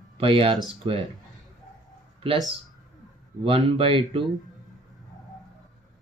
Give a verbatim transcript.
pi r square plus one by two